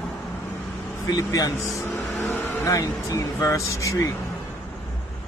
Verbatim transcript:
Philippians nineteen verse three.